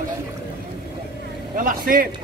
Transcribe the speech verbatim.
يلا حسين.